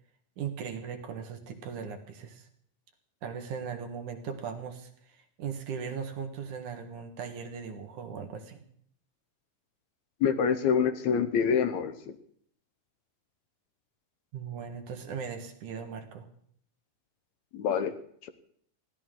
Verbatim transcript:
increíble con esos tipos de lápices. Tal vez en algún momento podamos inscribirnos juntos en algún taller de dibujo o algo así. Me parece una excelente idea, Mauricio. Bueno, entonces me despido, Marco. Vale, chao.